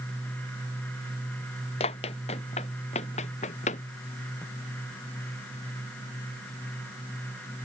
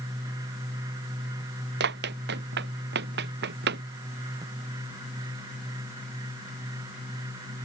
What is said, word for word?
(no speech)